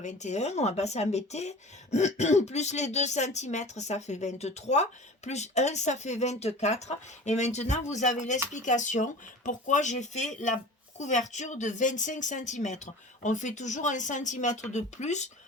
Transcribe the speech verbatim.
vingt et un, on va pas s'embêter. Plus les deux centimètres, ça fait vingt-trois. Plus un, ça fait vingt-quatre. Et maintenant, vous avez l'explication pourquoi j'ai fait la couverture de vingt-cinq centimètres. On fait toujours un centimètre de plus